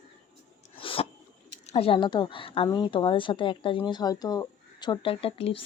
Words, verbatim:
আর জানো তো আমি তোমাদের সাথে একটা জিনিস হয়তো ছোট্ট একটা ক্লিপস